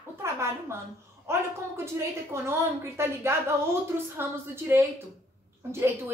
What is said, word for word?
o trabalho humano. Olha como que o direito econômico está ligado a outros ramos do direito. O direito